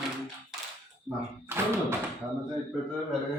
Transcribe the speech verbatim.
നഷ്ടമൊന്നുമില്ല. കാരണം വെച്ചാൽ ഇപ്പോഴത്തെ വില